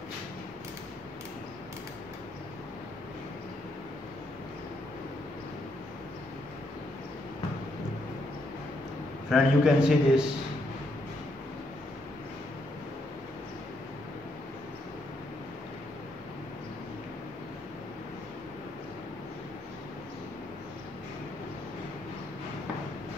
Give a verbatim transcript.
Friend, you can see this.